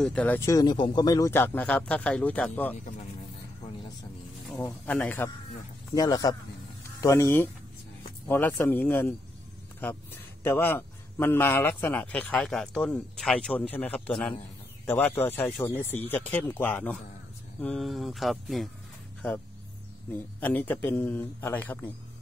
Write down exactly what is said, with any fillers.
แต่ละชื่อนี่ผมก็ไม่รู้จักนะครับถ้าใครรู้จักก็กำลังพวกนี้รัศมีโอ้อันไหนครับเนี่ยเหรอครับตัวนี้โอ้รัศมีเงินครับแต่ว่ามันมาลักษณะคล้ายๆกับต้นชายชนใช่ไหมครับตัวนั้นแต่ว่าตัวชายชนนี่สีจะเข้มกว่าเนาะอืมครับนี่ครับนี่อันนี้จะเป็นอะไรครับนี่